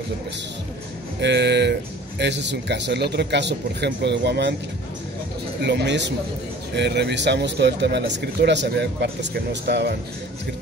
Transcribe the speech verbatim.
de pesos. Eh, ese es un caso. El otro caso, por ejemplo, de Huamantla, lo mismo. Eh, revisamos todo el tema de las escrituras, había partes que no estaban escritas.